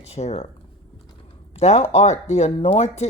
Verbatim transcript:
cherub. Thou art the anointed